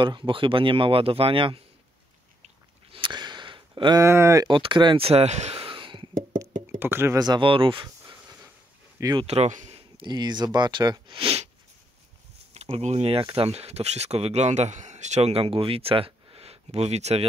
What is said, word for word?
bo chyba nie ma ładowania. Eee, odkręcę pokrywę zaworów jutro i zobaczę ogólnie jak tam to wszystko wygląda. Ściągam głowicę, głowicę